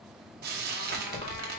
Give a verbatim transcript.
(no speech)